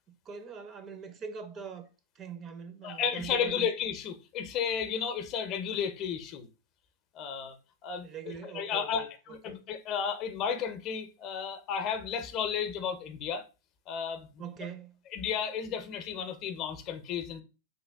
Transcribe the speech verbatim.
Co- I mean, mixing up the thing. I mean, uh, Uh, It's a considering this regulatory issue. It's a you know it's a regulatory issue. Uh, uh, regular. Okay, I, okay, okay, I, uh, in my country, uh, I have less knowledge about India. Um, but okay. India is definitely one of the advanced countries in